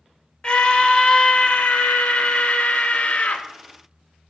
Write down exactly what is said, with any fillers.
(no speech)